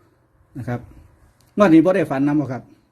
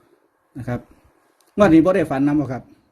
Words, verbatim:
นะครับงวดนี้บ่ได้ฝันนำบ่ครับ